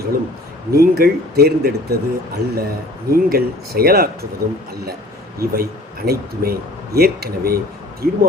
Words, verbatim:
நீங்கள் தேர்ந்தெடுத்தது அல்ல, நீங்கள் செயலாற்றுவதும் அல்ல. இவை அனைத்துமே ஏற்கனவே தீர்மானம்